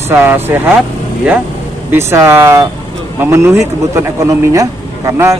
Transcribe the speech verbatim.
bisa sehat, ya, bisa memenuhi kebutuhan ekonominya, karena